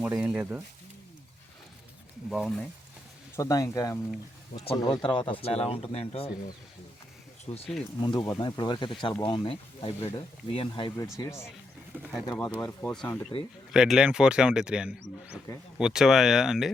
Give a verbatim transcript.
కూడా ఏం లేదు, బాగున్నాయి. చూద్దాం ఇంకా కొన్ని రోజుల తర్వాత అసలు ఎలా ఉంటుంది ఏంటో చూసి ముందుకు పోదాం. ఇప్పటి వరకు అయితే చాలా బాగుంది. Hybrid VN hybrid seeds Hyderabad వారి four seventy three red line four seventy three అండి. ఓకే ఉత్సవ అండి.